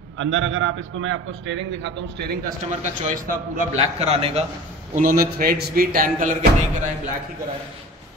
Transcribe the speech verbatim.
अंदर अगर आप इसको, मैं आपको स्टीयरिंग दिखाता हूँ। स्टीयरिंग कस्टमर का चॉइस था पूरा ब्लैक कराने का, उन्होंने थ्रेड्स भी टैन कलर के नहीं कराए, ब्लैक ही कराए।